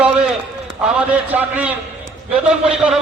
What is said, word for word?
তবে আমাদের চাকরির বেতন পরিকাঠামো